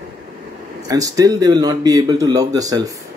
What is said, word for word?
And still they will not be able to love the self.